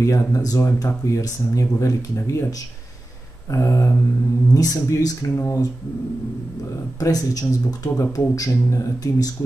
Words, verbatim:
Ja zovem tako jer sam njegov veliki navijač. Nisam bio iskreno presrećan zbog toga, poučen tim iskustvom.